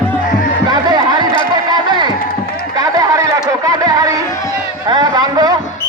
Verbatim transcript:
কাঁধে হাড়ি থাকবে, কাঁধে কাঁধে হাড়ি রাখো, কাঁধে হাড়ি, হ্যাঁ ভাঙ্গো।